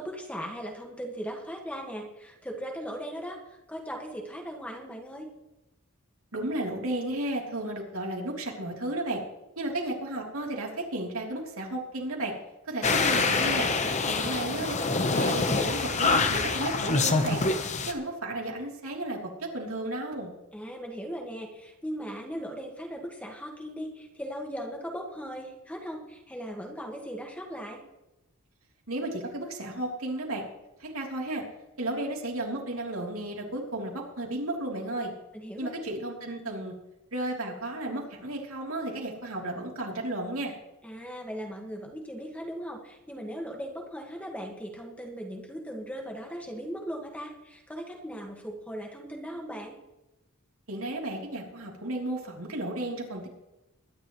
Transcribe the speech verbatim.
bức xạ hay là thông tin gì đó thoát ra nè. Thực ra cái lỗ đen đó đó, có cho cái gì thoát ra ngoài không bạn ơi? Đúng là lỗ đen á ha, thường là được gọi là nuốt sạch mọi thứ đó bạn. Nhưng mà các nhà khoa học á, thì đã phát hiện ra cái bức xạ Hawking đó bạn, có thể Je le sens coupé. chứ không có phải là do ánh sáng hay là vật chất bình thường đâu. À, mình hiểu rồi nè. Nhưng mà nếu lỗ đen phát ra bức xạ Hawking đi, thì lâu dần nó có bốc hơi hết không? Hay là vẫn còn cái gì đó sót lại? Nếu mà chỉ có cái bức xạ Hawking đó bạn, thoát ra thôi ha, thì lỗ đen nó sẽ dần mất đi năng lượng nè, rồi cuối cùng là bốc hơi biến mất luôn bạn ơi. Mình hiểu Nhưng mà rồi. cái chuyện thông tin từng rơi vào có là mất hẳn hay không á, thì các nhà khoa học là vẫn còn tranh luận nha. À, vậy là mọi người vẫn chưa biết hết đúng không? Nhưng mà nếu lỗ đen bốc hơi hết đó bạn, thì thông tin về những thứ từng rơi vào đó đó sẽ biến mất luôn hả ta? Có cái cách nào mà phục hồi lại thông tin đó không bạn? Hiện nay đó bạn, các nhà khoa học cũng đang mô phỏng cái lỗ đen trong phòng